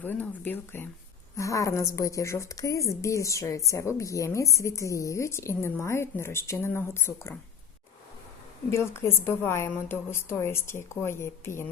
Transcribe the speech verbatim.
в білки. Гарно збиті жовтки збільшуються в об'ємі, світліють і не мають нерозчиненого цукру. Білки збиваємо до густої стійкої піни.